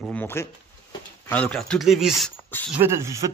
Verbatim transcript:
vous montrer. Ah, donc là, toutes les vis, je vais, je vais